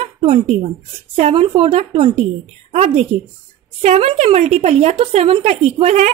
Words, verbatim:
Twenty one, seven four the twenty eight. अब देखिए seven के मल्टीपल या तो सेवन का इक्वल है